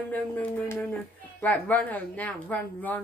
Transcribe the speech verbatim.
Right, run home now, run, run.